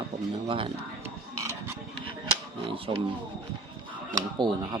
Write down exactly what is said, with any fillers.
ผมนะว่าให้ชมหลวงปู่นะครับ